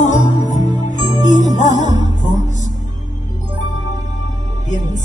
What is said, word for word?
y la voz bien